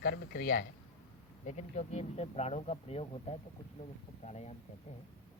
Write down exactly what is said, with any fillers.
कर्म क्रिया है, लेकिन क्योंकि इनसे प्राणों का प्रयोग होता है तो कुछ लोग उसको प्राणायाम कहते हैं।